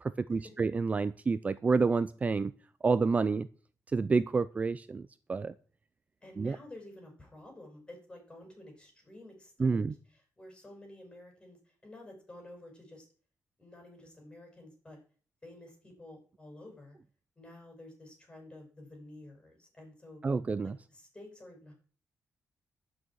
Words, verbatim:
perfectly straight inline teeth, like, we're the ones paying all the money to the big corporations, but And yeah. now there's even a problem. It's, like, gone to an extreme Mm. extent where so many Americans and now that's gone over to just not even just Americans, but famous people all over. Now there's this trend of the veneers, and so, Oh, like, goodness. the stakes are even